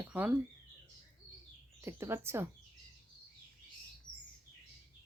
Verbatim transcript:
এখন দেখতে পাচ্ছ